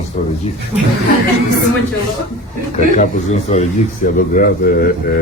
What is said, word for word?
Storegix. Come Capuzin Storegix si ha lograto